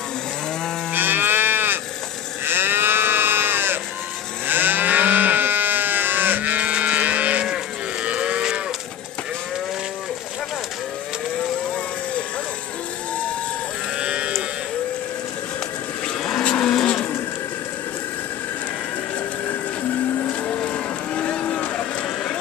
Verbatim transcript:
(no speech)